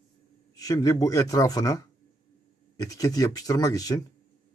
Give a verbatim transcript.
Şimdi bu etrafına etiketi yapıştırmak için